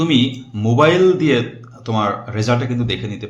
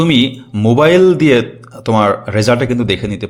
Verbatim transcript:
তুমি মোবাইল দিয়ে তোমার রেজাল্টটা কিন্তু দেখে নিতে